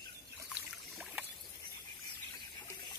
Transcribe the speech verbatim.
(no speech)